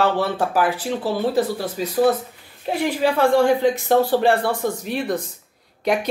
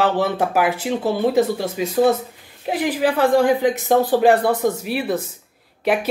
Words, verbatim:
O ano está partindo, como muitas outras pessoas, que a gente venha fazer uma reflexão sobre as nossas vidas, que aqui